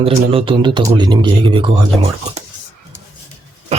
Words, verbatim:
ಅಂದರೆ ನಲವತ್ತೊಂದು ತಗೊಳ್ಳಿ, ನಿಮಗೆ ಹೇಗೆ ಬೇಕೋ ಹಾಗೆ ಮಾಡ್ಬೋದು.